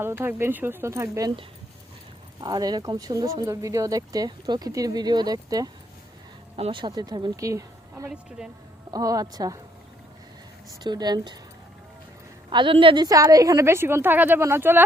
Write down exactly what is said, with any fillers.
ভালো থাকবেন, সুস্থ থাকবেন। আর এরকম সুন্দর সুন্দর ভিডিও দেখতে, প্রকৃতির ভিডিও দেখতে আমার সাথে থাকবেন। কি আমার স্টুডেন্ট? ও আচ্ছা, স্টুডেন্ট। আজন দিয়ে দিছে, আর এখানে বেশিক্ষণ থাকা যাবে না, চলে